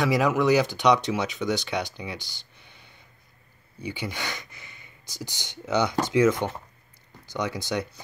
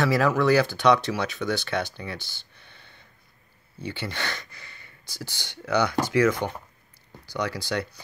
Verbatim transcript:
I mean, I don't really have to talk too much for this casting. It's, you can, it's, it's, uh, it's beautiful. That's all I can say.